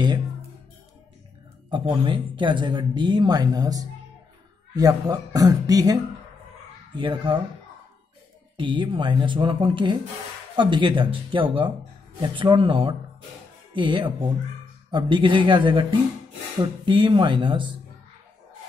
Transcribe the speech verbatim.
Upon में क्या आ जाएगा डी माइनस ये आपका टी है, ये रखा टी माइनस वन अपॉन के है। अब देखिए ध्यान से क्या होगा एप्सिलॉन नॉट ए अपॉन, अब डी की जगह क्या आ जाएगा टी, तो टी माइनस